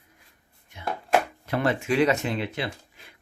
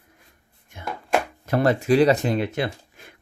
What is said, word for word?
자, 정말 드릴같이 생겼죠?